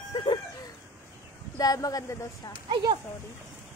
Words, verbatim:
Dahil maganda daw siya. Ay, sorry.